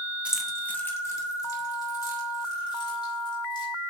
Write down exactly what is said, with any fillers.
(no speech)